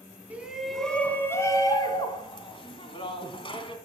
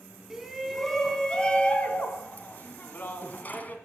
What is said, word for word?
(no speech)